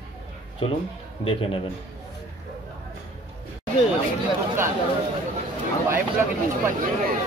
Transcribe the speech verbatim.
চলুন দেখে নেবেন।